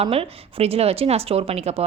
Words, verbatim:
Normal ஃப்ரிட்ஜில் வச்சு நான் ஸ்டோர் பண்ணிக்க போகிறேன்.